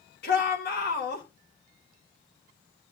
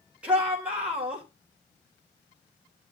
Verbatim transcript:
Come on!